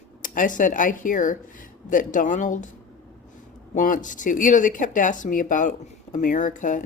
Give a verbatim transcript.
I said, I hear that Donald wants to, you know, they kept asking me about America